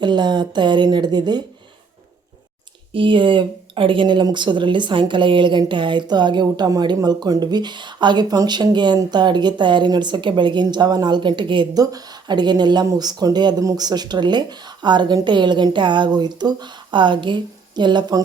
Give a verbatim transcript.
ಎಲ್ಲ ತಯಾರಿ ನಡೆದಿದೆ. ಈ ಅಡುಗೆನೆಲ್ಲ ಮುಗಿಸೋದ್ರಲ್ಲಿ ಸಾಯಂಕಾಲ ಏಳು ಗಂಟೆ ಆಯಿತು. ಹಾಗೆ ಊಟ ಮಾಡಿ ಮಲ್ಕೊಂಡ್ವಿ. ಹಾಗೆ ಫಂಕ್ಷನ್ಗೆ ಅಂತ ಅಡುಗೆ ತಯಾರಿ ನಡೆಸೋಕ್ಕೆ ಬೆಳಗಿನ ಜಾವ ನಾಲ್ಕು ಗಂಟೆಗೆ ಎದ್ದು ಅಡುಗೆನೆಲ್ಲ ಮುಗಿಸ್ಕೊಂಡೆ. ಅದು ಮುಗಿಸೋಷ್ಟರಲ್ಲಿ ಆರು ಗಂಟೆ ಏಳು ಗಂಟೆ ಆಗೋಯಿತು. ಹಾಗೆ ಎಲ್ಲ ಫಂಕ್ಷನ್